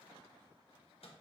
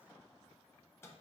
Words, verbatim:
(no speech)